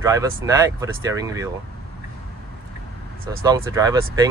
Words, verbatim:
driver's neck for the steering wheel. So as long as the driver is paying